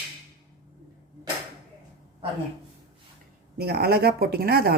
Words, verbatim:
பாருங்கள், நீங்கள் அழகாக போட்டிங்கன்னா அது